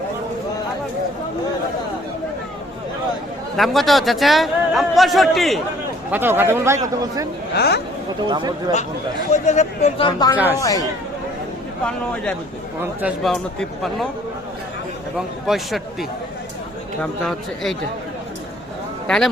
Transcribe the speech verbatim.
দাম কত চাচা? দাম পঁয়ষট্টি। কত কত বল ভাই, কত বলছেন? হ্যাঁ কত বলছেন? পঞ্চাশ বাউন্ন তিপ্পান্ন এবং পঁয়ষট্টি দামটা হচ্ছে এইটা। তাহলে